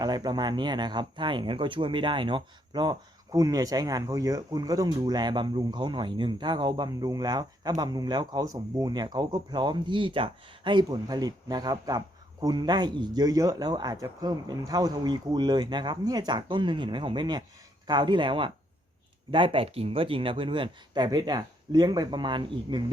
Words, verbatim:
อะไรประมาณนี้นะครับถ้าอย่างนั้นก็ช่วยไม่ได้เนาะเพราะคุณเนี่ยใช้งานเขาเยอะคุณก็ต้องดูแลบำรุงเขาหน่อยหนึ่งถ้าเขาบำรุงแล้วถ้าบำรุงแล้วเขาสมบูรณ์เนี่ยเขาก็พร้อมที่จะให้ผลผลิตนะครับกับคุณได้อีกเยอะๆแล้วอาจจะเพิ่มเป็นเท่าทวีคูณเลยนะครับเนี่ยจากต้นหนึ่งเห็นไหมของเพชรเนี่ยคราวที่แล้วอ่ะได้แปดกิ่งก็จริงนะเพื่อนๆแต่เพชรอ่ะเลี้ยงไปประมาณอีกหนึ่ง